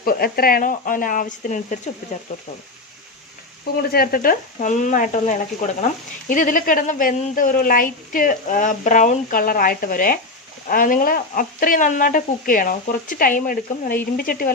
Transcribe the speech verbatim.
ഉപ്പ് എത്രയാണോ അതിന് ആവശ്യത്തിനനുസരിച്ച് ഉപ്പ് ചേർത്ത് കൊടുത്തോളൂ. ഉപ്പും കൂടി ചേർത്തിട്ട് നന്നായിട്ടൊന്ന് ഇളക്കി കൊടുക്കണം. ഇത് ഇതിൽ കിടന്ന് വെന്ത് ഒരു ലൈറ്റ് ബ്രൗൺ കളറായിട്ട് വരെ നിങ്ങൾ അത്രയും നന്നായിട്ട് കുക്ക് ചെയ്യണം. കുറച്ച് ടൈം എടുക്കും. ഇരുമ്പിച്ചട്ടി